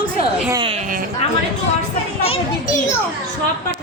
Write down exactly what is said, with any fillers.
হ্যাঁ আমার একটু হোয়াটসঅ্যাপে পাঠিয়ে দিও সব